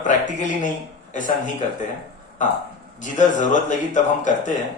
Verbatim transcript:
Practically नहीं ऐसा नहीं करते हैं। हाँ, जिधर जरूरत लगी तब हम करते हैं।